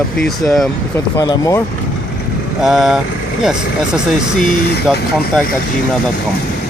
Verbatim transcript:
Please, um, if you want to find out more, uh, yes, S S A C dot contact at gmail dot com.